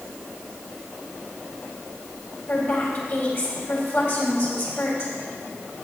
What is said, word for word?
Her back aches, her flexor muscles hurt.